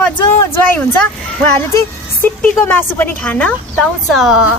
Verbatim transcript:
जो ज्वाइँ हुन्छ उहाँहरूले चाहिँ सिप्पीको मासु पनि खान पाउँछ।